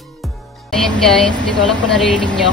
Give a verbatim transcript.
Ayan guys, dito lang po na-reading nyo